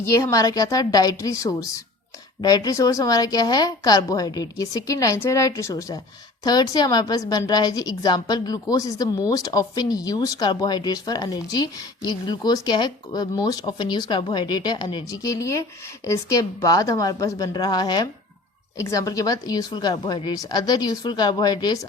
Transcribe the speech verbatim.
ये हमारा क्या था, डाइटरी सोर्स। डाइटरी सोर्स हमारा क्या है, कार्बोहाइड्रेट। ये सेकंड लाइन से डाइटरी सोर्स है। थर्ड से हमारे पास बन रहा है जी example, glucose is the most often used carbohydrate for energy. ये ग्लूकोज क्या है, मोस्ट ऑफन यूज्ड कार्बोहाइड्रेट है एनर्जी के लिए। इसके बाद हमारे पास बन रहा है एग्जाम्पल के बाद useful carbohydrates. Other useful carbohydrates